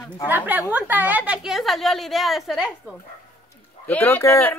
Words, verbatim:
La pregunta es de quién salió la idea de hacer esto. Yo creo que